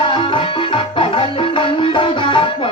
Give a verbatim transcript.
పగలు కిందుగా